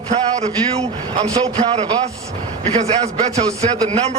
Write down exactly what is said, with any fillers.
Proud of you. I'm so proud of us because, as Beto said, the number